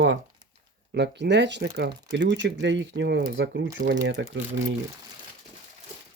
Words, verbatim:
Два накінечника, ключик для їхнього закручування, я так розумію.